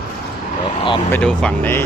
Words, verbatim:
เดี๋ยวออมไปดูฝั่งนี้